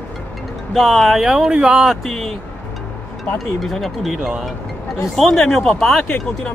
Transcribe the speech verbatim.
Dai, siamo arrivati. Infatti bisogna pulirlo, eh. Risponde a mio papà che continua